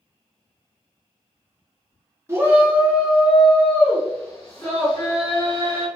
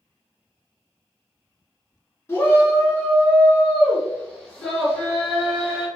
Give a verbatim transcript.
Woo! So good!